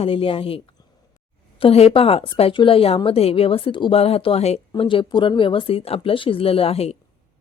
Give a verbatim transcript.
झालेली आहे. तर हे पहा, स्पॅच्युला यामध्ये व्यवस्थित उभा राहतो आहे, म्हणजे पुरण व्यवस्थित आपलं शिजलेलं आहे.